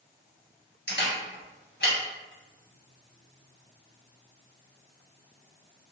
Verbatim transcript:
(no speech)